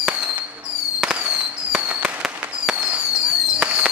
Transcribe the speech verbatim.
(no speech)